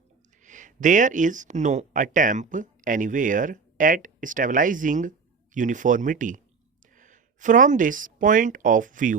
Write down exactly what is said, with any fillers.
There is no attempt anywhere at stabilizing uniformity. From this point of view,